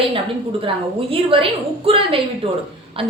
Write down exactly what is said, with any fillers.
அப்படின்னு கொடுக்குறாங்க. உயிர் வரை உக்குரல் மெய்விட்டோடும். அந்த